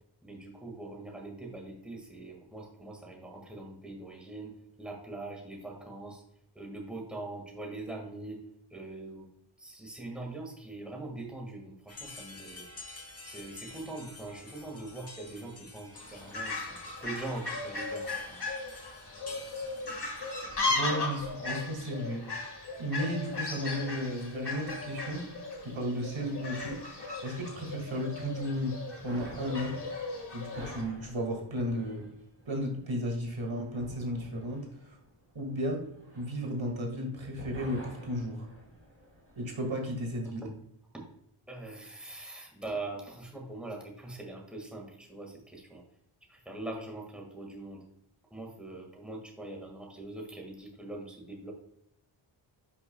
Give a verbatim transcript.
Mais du coup, pour revenir à l'été, bah, l'été, c'est, pour moi, pour moi, ça arrive à rentrer dans mon pays d'origine, la plage, les vacances, euh, le beau temps, tu vois, les amis. euh, c'est c'est une ambiance qui est vraiment détendue. Donc, franchement, ça me, c'est c'est content. Enfin, je suis content de voir qu'il y a des gens qui pensent différemment. Que les gens, en tout cas, les gars. Ouais, on se pense c'est vrai. Mais du coup, ça m'amène euh, vers une autre question qui parle de saison aussi. Est-ce que tu préfères faire le tour du monde pendant un an, où du coup, tu, tu vas avoir plein de, plein de paysages différents, plein de saisons différentes, ou bien vivre dans ta ville préférée mais pour toujours? Et tu peux pas quitter cette ville. Euh, Bah, franchement, pour moi, la réponse, elle est un peu simple, tu vois, cette question. Je préfère largement faire le tour du monde. Pour moi, euh, pour moi, tu vois, il y avait un grand philosophe qui avait dit que l'homme se développe